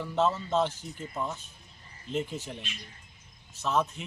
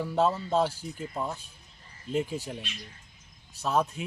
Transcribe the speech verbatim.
वृंदावन दास जी के पास लेके चलेंगे। साथ ही